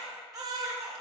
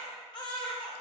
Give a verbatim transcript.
(no speech)